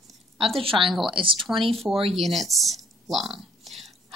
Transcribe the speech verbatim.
of the triangle is twenty-four units long.